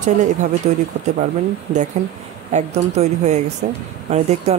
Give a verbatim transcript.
চাইলে এভাবে তৈরি করতে পারবেন। দেখেন একদম তৈরি হয়ে গেছে, মানে দেখতে